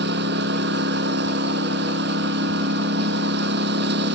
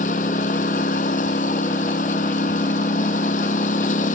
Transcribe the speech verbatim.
(no speech)